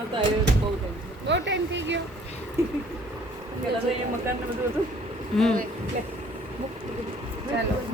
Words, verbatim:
બહુ ટાઈમ થઈ ગયો. મકાન ને બધું હતું. ચાલો.